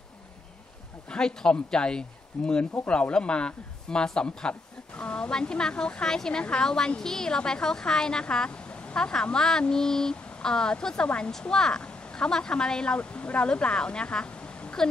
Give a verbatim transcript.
ให้ทอมใจเหมือนพวกเราแล้วมามาสัมผัสอ๋อวันที่มาเข้าค่ายใช่ไหมคะวันที่เราไปเข้าค่ายนะคะถ้าถามว่ามีทูตสวรรค์ชั่วเขามาทำอะไรเราเราหรือเปล่านะคะ